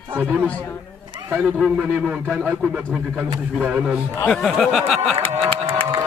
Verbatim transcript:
Seitdem ich keine Drogen mehr nehme und keinen Alkohol mehr trinke, kann ich mich wieder erinnern.